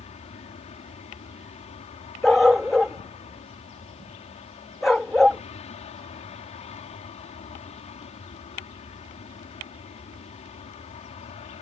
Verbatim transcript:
(no speech)